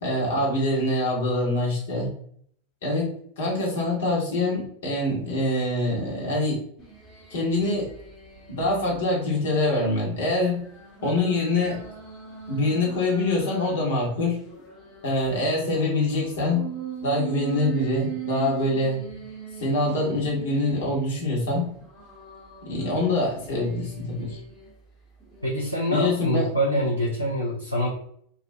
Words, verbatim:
e, abilerine, ablalarına işte. Yani kanka sana tavsiyem en, e, yani kendini daha farklı aktivitelere vermen. Eğer onun yerine birini koyabiliyorsan o da makul. Ee, eğer sevebileceksen daha güvenilir biri, daha böyle seni aldatmayacak birini olduğunu düşünüyorsan e, onu da sevebilirsin tabii ki. Peki sen ne yaptın Biliyorsun ben Nurpal? Yani geçen yıl sana